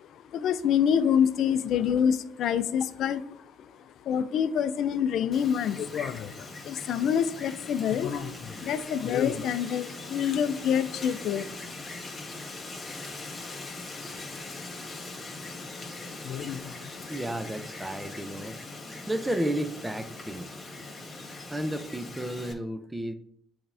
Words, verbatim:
Because many homestays reduce prices by forty percent in rainy months. If summer is flexible, that's the best and the usual get cheaper. Yeah, that's right, you know. That's a really fact thing. And the people in Ooty,